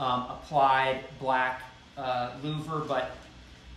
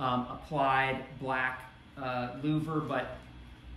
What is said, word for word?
um, applied black uh, louver, but